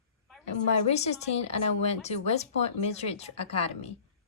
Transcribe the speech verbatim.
my research team, and I went to West Point Military Academy.